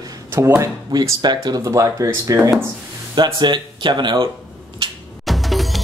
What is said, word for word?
to what we expected of the BlackBerry experience. That's it. Kevin out.